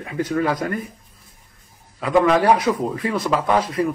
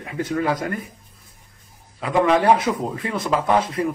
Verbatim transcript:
حبيتوا له العتاني هضرنا عليها. شوفوا ألفين وسبعطاش ألفين